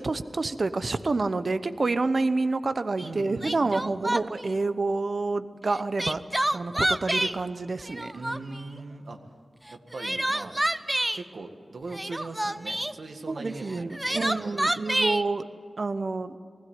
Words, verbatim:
都市都市というか首都なので結構いろんな移民の方がいて、普段はほぼほぼ英語があればあの事足りる感じですね。あ、やっぱり、まあ、結構どこでも通じますよね。通じそうなイメージですね。英語あの